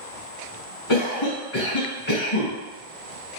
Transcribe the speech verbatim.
(no speech)